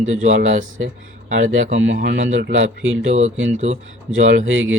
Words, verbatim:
কিন্তু জল আসছে। আর দেখো মহানন্দাটোলা ফিল্ডেও কিন্তু জল হয়ে গেছে।